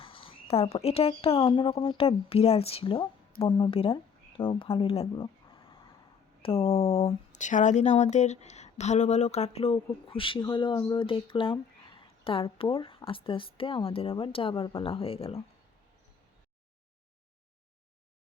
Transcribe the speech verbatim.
তারপর এটা একটা অন্যরকম একটা বিড়াল ছিল, বন্য বিড়াল, তো ভালোই লাগলো। তো সারাদিন আমাদের ভালো ভালো কাটলো, খুব খুশি হলো, আমরাও দেখলাম। তারপর আস্তে আস্তে আমাদের আবার যাবার পালা হয়ে গেল।